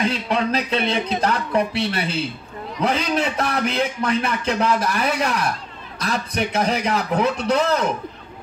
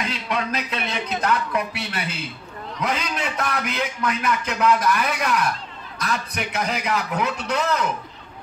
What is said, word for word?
नहीं, पढ़ने के लिए किताब कॉपी नहीं। वही नेता अभी एक महीना के बाद आएगा, आपसे कहेगा वोट दो,